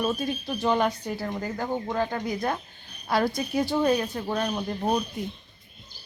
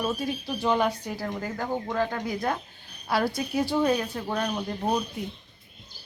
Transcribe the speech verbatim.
অতিরিক্ত জল আসছে এটার মধ্যে, দেখো গোড়াটা ভেজা আর হচ্ছে কেঁচো হয়ে গেছে গোড়ার মধ্যে ভর্তি।